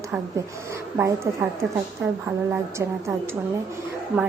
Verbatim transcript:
থাকবে। বাড়িতে থাকতে থাকতে আর ভালো লাগছে না, তার জন্যে